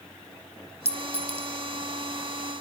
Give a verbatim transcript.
(no speech)